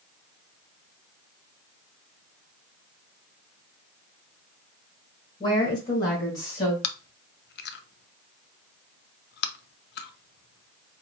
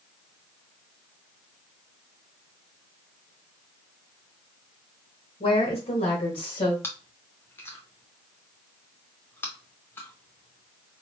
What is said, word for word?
Where is the laggard so